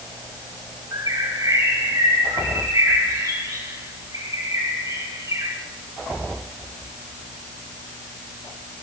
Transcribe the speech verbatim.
(no speech)